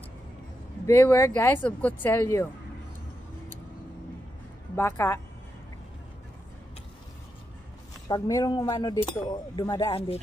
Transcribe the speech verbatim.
Beware guys of Kutselyo. Baka pag mayroong umano dito, dumadaan dito.